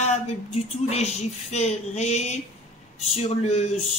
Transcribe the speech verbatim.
du tout légiférer sur le